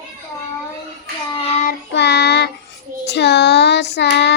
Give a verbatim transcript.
ચાર પાંચ છ સાત